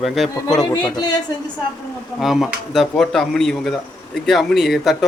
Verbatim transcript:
வெங்காய பக்கோடா போட்டாங்க. ஆமாம், இதை போட்ட அம்மனி இவங்க தான். எங்கே அம்மனி தட்ட